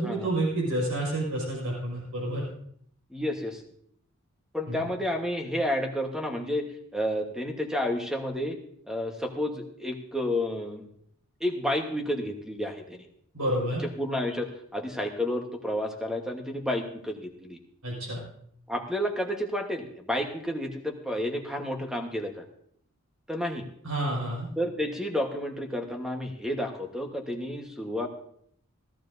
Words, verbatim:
तुम्ही तो हां. व्यक्ती जसा असेल तसाच दाखवणार, बरोबर? Yes, yes. पण हं. त्यामध्ये आम्ही हे ॲड करतो ना, म्हणजे अ, त्याने त्याच्या आयुष्यामध्ये अ, सपोज एक अ, एक बाईक विकत घेतलेली आहे त्याने. त्याच्या बरोबर. पूर्ण आयुष्यात आधी सायकलवर तो प्रवास करायचा आणि त्याने बाईक विकत घेतलेली. अच्छा. आपल्याला कदाचित वाटेल, बाईक विकत घेतली तर प याने फार मोठं काम केलं का? तर नाही. हां, हां. तर त्याची डॉक्युमेंटरी करताना आम्ही हे दाखवतो का त्यांनी सुरुवात